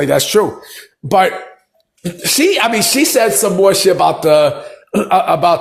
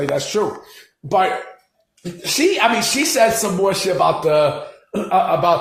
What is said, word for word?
That's true. But she, I mean, she said some more shit about the, about